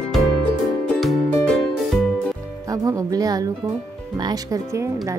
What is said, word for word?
अब हम उबले आलू को मैश करके डाल